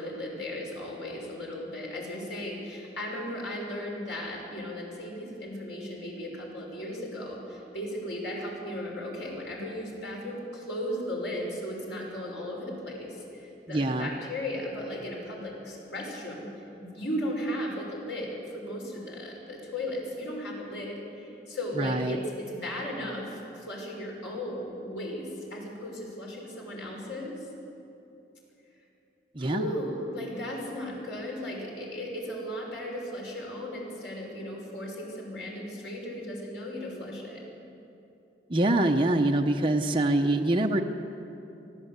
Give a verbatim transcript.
There is always a little bit, as you're saying. I remember I learned that, you know, that same piece of information maybe a couple of years ago. Basically, that helped me remember, okay, whenever you use the bathroom, close the lid so it's not going all over the place, the Yeah. bacteria. But like in a public s- restroom, you don't have like a lid for most of the, the toilets. You don't have a lid. So like Right. it's it's bad enough flushing your own waste as opposed to flushing someone else's. Yeah. Whew, like that's not good. Like it, it- it's a lot better to flush your own instead of, you know, forcing some random stranger who doesn't know you to flush it. Yeah, yeah, you know, because uh, you, you never